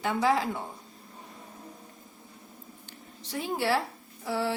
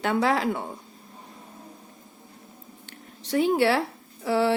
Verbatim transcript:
tambah nol. Sehingga e,